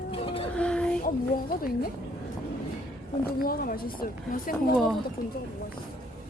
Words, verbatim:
어, 무화과도 있네? 완전 무화과 맛있어요. 야생 무화과보다 건조가 더 맛있어.